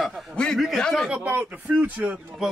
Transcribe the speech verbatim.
We, we can talk it. about the future, but